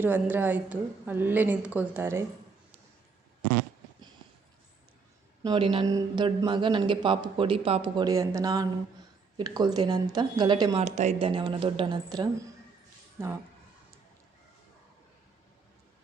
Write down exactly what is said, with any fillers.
ನೀರು ಅಂದ್ರೆ ಆಯಿತು, ಅಲ್ಲೇ ನಿಂತ್ಕೊಳ್ತಾರೆ. ನೋಡಿ, ನನ್ನ ದೊಡ್ಡ ಮಗ ನನಗೆ ಪಾಪು ಕೊಡಿ ಪಾಪು ಕೊಡಿ ಅಂತ, ನಾನು ಇಟ್ಕೊಳ್ತೇನೆ ಅಂತ ಗಲಾಟೆ ಮಾಡ್ತಾ ಇದ್ದಾನೆ ಅವನ ದೊಡ್ಡನ ಹತ್ರ.